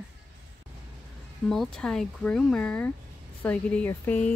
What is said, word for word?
multi-groomer, so you can do your face,